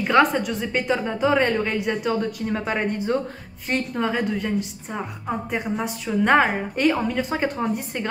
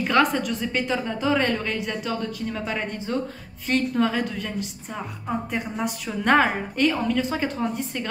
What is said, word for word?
Grâce à Giuseppe Tornatore, le réalisateur de Cinema Paradiso, Philippe Noiret devient une star internationale. Et en mille neuf cent quatre-vingt-dix, c'est